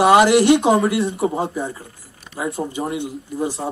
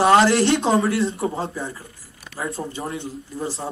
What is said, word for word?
सारे ही कॉमेडियंस इनको बहुत प्यार करते हैं, राइट फ्रॉम जॉनी लीवर साहब